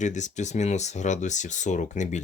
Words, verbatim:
десь плюс-мінус градусів сорок, не більше.